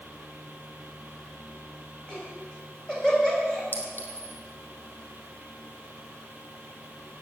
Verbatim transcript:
(no speech)